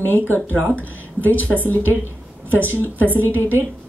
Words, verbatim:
make a truck which facilitated facilitated